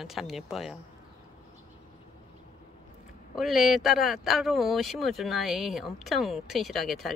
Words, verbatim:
참 예뻐요. 원래 따라 따로 심어준 아이 엄청 튼실하게 잘